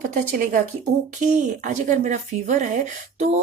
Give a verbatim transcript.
पता चलेगा कि ओके आज अगर मेरा फीवर है तो